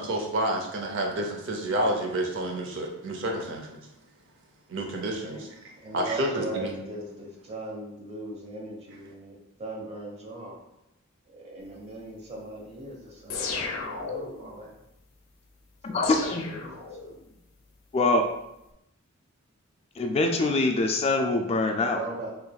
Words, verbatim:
close by is going to have different physiology based on the new, new circumstances, new conditions. And I should just be. If time loses energy and time burns off, in a million some odd years, the sun will Well, eventually the sun will burn out.